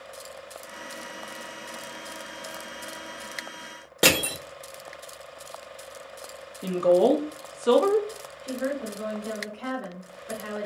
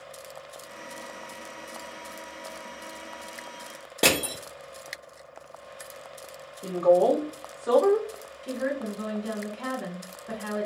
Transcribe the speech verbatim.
In gold? Silver? She heard them going down the cabin, but how it